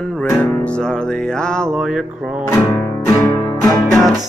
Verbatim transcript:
Rims are the alloy of chrome. I've got